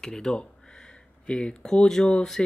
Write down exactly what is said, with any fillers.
けれど、えー、工場制